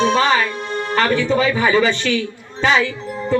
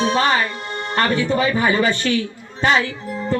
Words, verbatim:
তোমার আমি যে তোমায় ভালোবাসি, তাই